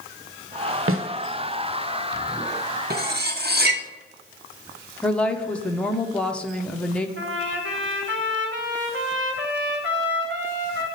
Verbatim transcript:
Her life was the normal blossoming of a nature.